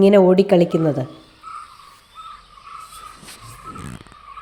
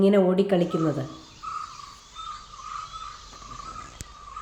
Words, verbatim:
ഇങ്ങനെ ഓടിക്കളിക്കുന്നത്?